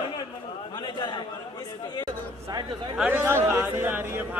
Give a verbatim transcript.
Side side गाड़ी आ रही है।